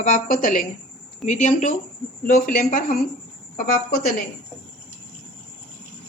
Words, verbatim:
कबाब को तलेंगे। Medium to low flame पर हम कबाब को तलेंगे।